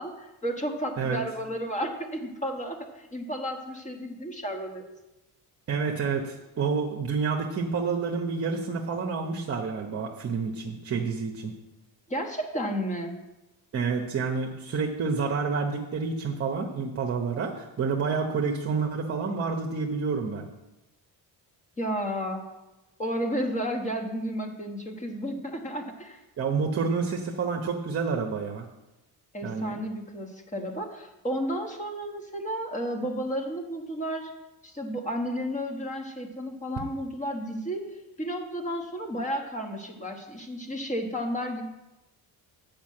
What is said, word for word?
Böyle çok tatlı bir Evet. arabaları var. Impala. Impala altmış yedi değil mi Chevrolet? Evet, evet. O dünyadaki impalaların bir yarısını falan almışlar galiba film için, şey dizi için. Gerçekten mi? Evet, yani sürekli zarar verdikleri için falan impalalara böyle bayağı koleksiyonları falan vardı diye biliyorum ben. Ya o arabaya zarar geldiğini duymak beni çok üzdü. Ya o motorunun sesi falan çok güzel araba ya. Yani Efsane bir klasik araba. Ondan sonra mesela e, babalarını buldular. İşte bu annelerini öldüren şeytanı falan buldular. Dizi bir noktadan sonra bayağı karmaşıklaştı. İşin içine şeytanlar